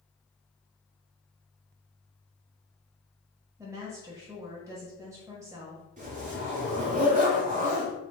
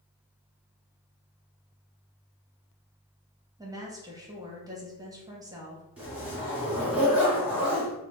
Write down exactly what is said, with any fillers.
The master, sure, does his best for himself.